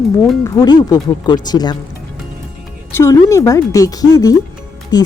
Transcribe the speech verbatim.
মন ভরে উপভোগ করছিলাম। চলুন এবার দেখিয়ে দিই